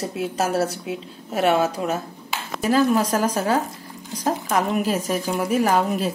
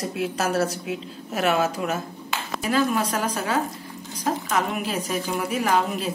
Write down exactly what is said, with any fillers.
पीठ, तांदळाचं पीठ, रवा थोडा, हे ना मसाला सगळा असा कालून घ्यायचा, याच्यामध्ये लावून घ्यायचा.